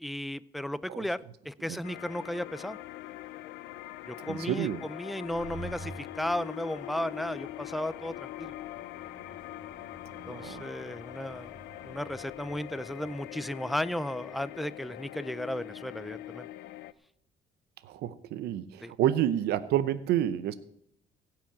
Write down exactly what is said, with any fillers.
Y, pero lo peculiar es que ese sneaker no caía pesado. Yo ¿En comía y serio? comía y no no me gasificaba, no me bombaba, nada, yo pasaba todo tranquilo. Entonces, una una receta muy interesante, muchísimos años antes de que el sneaker llegara a Venezuela, evidentemente. Okey. Sí. Oye, y actualmente es